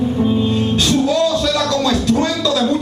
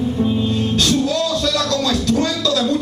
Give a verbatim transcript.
Su voz era como estruendo de muchas